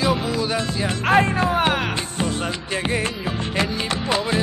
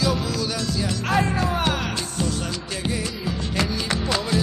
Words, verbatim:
Mudancia, ¡ay no más! Santiagueño en mi pobre